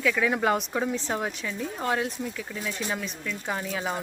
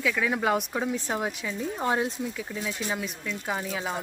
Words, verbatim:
మీకు ఎక్కడైనా బ్లౌజ్ కూడా మిస్ అవ్వచ్చండి, ఆర్ ఎల్స్ మీకు ఎక్కడైనా చిన్న మిస్ ప్రింట్ కానీ అలా